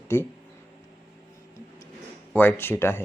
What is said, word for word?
ती white sheet आहे.